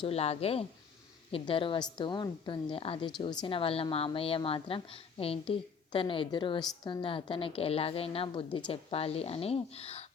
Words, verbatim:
లాగే ఇద్దరు వస్తూ ఉంటుంది. అది చూసిన వాళ్ళ మామయ్య మాత్రం ఏంటి తను ఎదురు వస్తుందా, తనకి ఎలాగైనా బుద్ధి చెప్పాలి అని